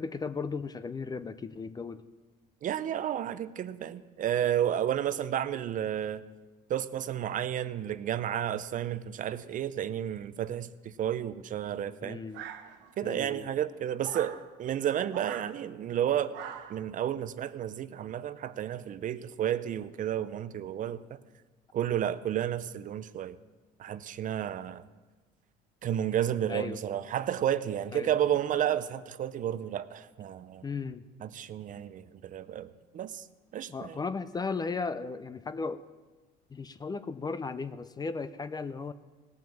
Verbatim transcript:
الكتاب برضو مشغلين الراب اكيد يعني الجو ده. يعني اه حاجات كده فاهم. آه و- وانا مثلا بعمل آه تاسك مثلا معين للجامعه، اساينمنت مش عارف ايه، تلاقيني فاتح سبوتيفاي ومشغل راب فاهم امم. كده، يعني امم. حاجات كده. بس من زمان بقى يعني، اللي هو من اول ما سمعت مزيكا عامه، حتى هنا في البيت اخواتي وكده ومامتي وبابايا وبتاع، كله لا كلنا نفس اللون شويه، محدش فينا كان منجذب للراب ايوه. بصراحه. حتى اخواتي يعني كده كده ايوه. بابا وماما لا، بس حتى اخواتي برضو لا، ما امم. محدش فيهم يعني بيحب الراب قوي، بس قشطه وانا يعني. بحسها اللي هي يعني حاجه، مش هقول لك اجبرنا عليها، بس هي بقت حاجه اللي هو